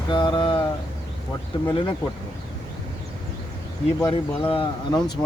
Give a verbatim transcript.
ಸರ್ಕಾರ ಒಟ್ಟ ಮೇಲೇ ಕೊಟ್ಟರು. ಈ ಬಾರಿ ಭಾಳ ಅನೌನ್ಸ್